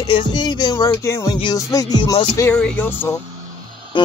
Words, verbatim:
It's even working when you sleep. You must fear it your soul.